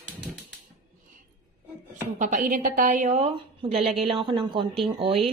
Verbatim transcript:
So, papainit na tayo. Maglalagay lang ako ng konting oil.